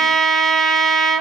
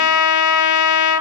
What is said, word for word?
(no speech)